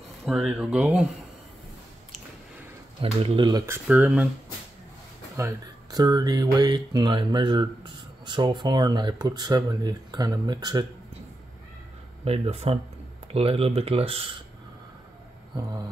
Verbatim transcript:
ready to go. I did a little experiment. I did thirty weight and I measured so far and I put seventy, kind of mix it, made the front a little bit less uh,